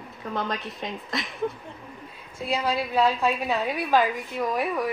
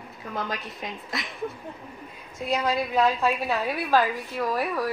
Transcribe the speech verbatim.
तो मामा की फ्रेंड्स। तो ये हमारे बिलाल भाई बना रहे हैं बारबेक्यू। ओए होए।